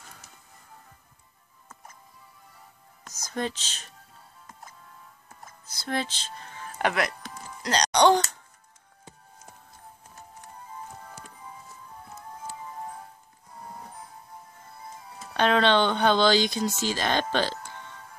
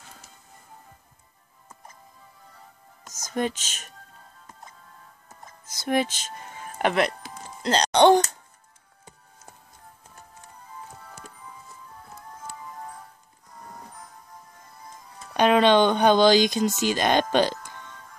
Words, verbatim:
Switch. Switch. Alright, now. I don't know how well you can see that, but